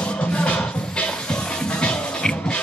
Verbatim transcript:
(no speech)